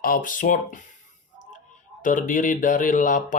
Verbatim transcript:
Oxford terdiri dari delapan